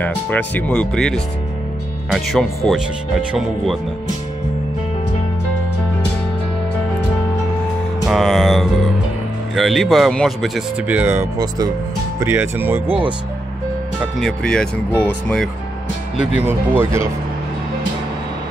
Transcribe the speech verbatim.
Спроси мою прелесть о чем хочешь, о чем угодно. А, либо, может быть, если тебе просто приятен мой голос, как мне приятен голос моих любимых блогеров,